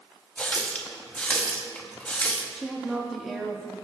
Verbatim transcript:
She had not the air of